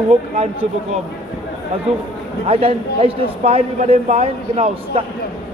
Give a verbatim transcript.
Hook reinzubekommen. Versuch halt dein rechtes Bein über dem Bein, genau,